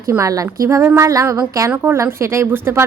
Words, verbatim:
কি মারলাম, কিভাবে মারলাম এবং কেন করলাম সেটাই বুঝতে পারবেন।